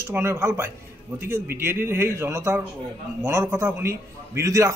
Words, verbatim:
মানুহে ভাল পায়। গতিকে বি টি এ ডিৰ সেই জনতাৰ মনৰ কথা শুনি বিৰোধীৰ